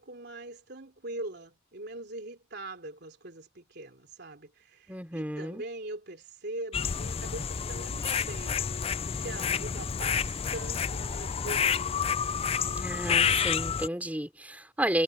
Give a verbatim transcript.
pouco mais tranquila e menos irritada com as coisas pequenas, sabe. E Uhum. também eu percebo que a minha cabeça fica menos cheia, porque ajuda bastante nas minhas decisões. Ah, sim, entendi. Olha,